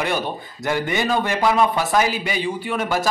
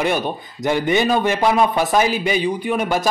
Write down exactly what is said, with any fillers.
કર્યો હતો, જ્યારે દેહનો વેપારમાં ફસાયેલી બે યુવતીઓને બચાવ